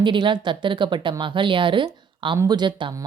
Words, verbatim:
காந்தியடிகளால் தத்தெடுக்கப்பட்ட மகள் யாரு? அம்புஜத்தம்மா.